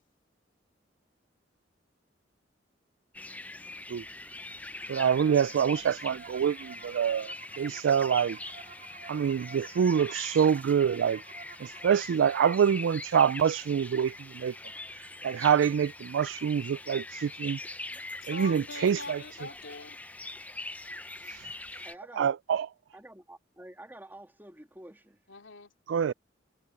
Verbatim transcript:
But I really have, I wish I had somebody to go with me, but uh, they sell like, I mean, the food looks so good, like, especially like I really want to try mushrooms the way people make them, like how they make the mushrooms look like chicken, and even taste like chicken. Hey, I got a, Uh, oh, I got a, hey, I got an off subject question. go ahead.